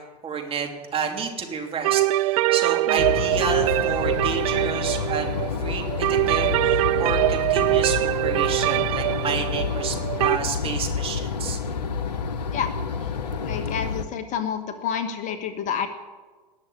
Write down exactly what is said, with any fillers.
or need, uh, need to be rest. So ideal for dangerous and repetitive or continuous operation like mining or s- uh, space missions. Yeah, like as you said, some of the points related to that